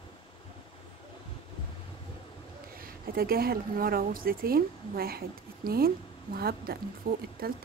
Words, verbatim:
هتجاهل من ورا غرزتين، واحد اتنين، وهبدأ من فوق التالتة